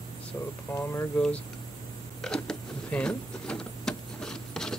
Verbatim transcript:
So the polymer goes in the pan.